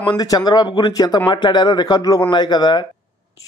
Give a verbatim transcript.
మంది చంద్రబాబు గురించి ఎంత మాట్లాడారో రికార్డులో ఉన్నాయి కదా.